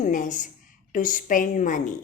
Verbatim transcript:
willingness to spend money.